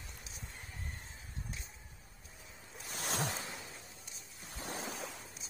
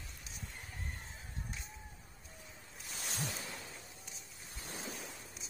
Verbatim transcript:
(no speech)